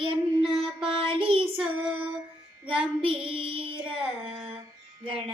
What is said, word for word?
ಎನ್ನ ಪಾಲಿಸೋ ಗಂಭೀರ ಗಣ